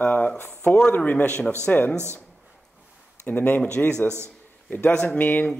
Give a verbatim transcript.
uh, for the remission of sins in the name of Jesus, it doesn't mean